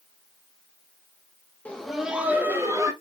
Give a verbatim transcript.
(no speech)